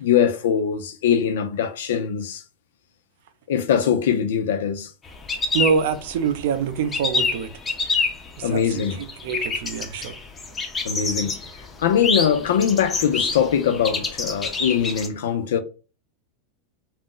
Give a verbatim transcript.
U F Os, alien abductions, if that's okay with you, that is. No, absolutely. I'm looking forward to it. It's Amazing. absolutely great. It will be, I'm sure. Amazing. I mean, uh, coming back to this topic about uh, alien encounter,